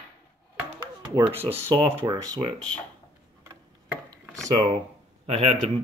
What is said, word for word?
works a software switch. So I had to